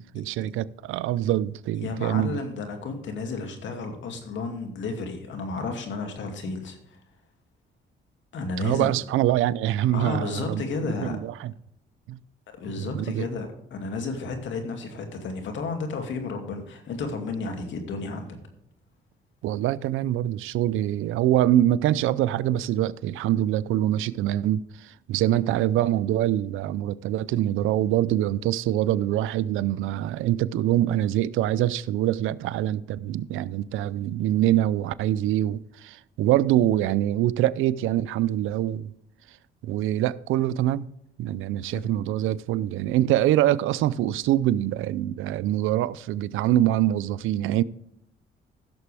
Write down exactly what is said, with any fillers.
الشركات افضل في يا تعمل. معلم، ده انا كنت نازل اشتغل اصلا دليفري، انا ما اعرفش ان انا اشتغل سيلز. انا هو بقى نازل. سبحان الله يعني اه لما بالظبط ربنا كده. بيكرم الواحد بالظبط ربنا بيكرم. كده، انا نازل في حتة لقيت نفسي في حتة تانية، فطبعا ده توفيق من ربنا. انت طمني عليك، إيه الدنيا عندك؟ والله تمام برضه الشغل. هو ما كانش افضل حاجه، بس دلوقتي الحمد لله كله ماشي تمام. وزي ما انت عارف بقى موضوع المرتبات المدراء، وبرضه بيمتص غضب الواحد لما انت تقول لهم انا زهقت وعايز امشي، فيقول لك لا تعالى انت يعني انت مننا وعايز ايه. وبرضه يعني وترقيت يعني الحمد لله و... ولا كله تمام. يعني انا شايف الموضوع زي الفل. يعني انت ايه رايك اصلا في اسلوب ال- ال- المدراء في بيتعاملوا مع الموظفين يعني؟